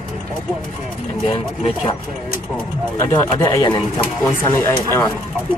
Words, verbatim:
And then match up. I don't, I don't, I am in some one sunny. I am.